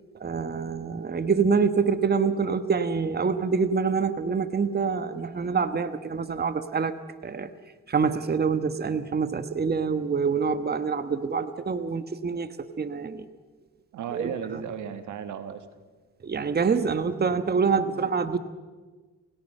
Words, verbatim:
آه، جه في دماغي فكرة كده، ممكن قلت يعني أول حد جه في دماغي إن أنا أكلمك أنت، إن إحنا نلعب لعبة كده مثلا، أقعد أسألك آه، خمس أسئلة وأنت تسألني خمس أسئلة، و- ونقعد بقى نلعب ضد بعض كده ونشوف مين يكسب فينا يعني. اه ايه ده لذيذ قوي يعني، تعالى اه قشطة. يعني جاهز؟ أنا قلت أنت قولها بصراحة هتدوس.